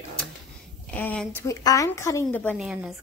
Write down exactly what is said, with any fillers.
And we, I'm cutting the bananas.